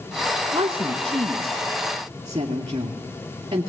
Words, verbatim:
Alpha Kilo, Zero Joe, and